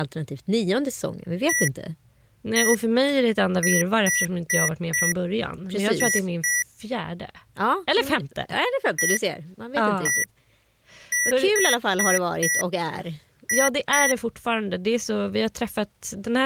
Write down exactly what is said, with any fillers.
alternativt nionde säsongen, vi vet inte. Nej, och för mig är det ett enda virrvarr eftersom inte jag har varit med från början. Men jag tror att det är min fjärde. Ja. Eller femte. Ja, eller femte, du ser. Man vet ja. inte riktigt. Vad kul i alla fall har det varit och är. Ja, det är det fortfarande. Det är så, vi har träffat den här